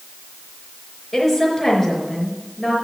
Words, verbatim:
It is sometimes open, not